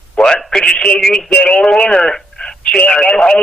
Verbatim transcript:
What? Could you still use that older one, or see, like, I'm, I'm